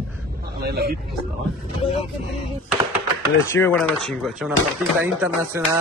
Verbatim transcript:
Nelle cinque e quarantacinque c'è una partita internazionale.